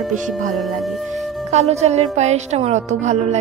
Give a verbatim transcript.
বেশি ভালো লাগে। কালো চালের পায়েসটা আমার অত ভালো লাগে।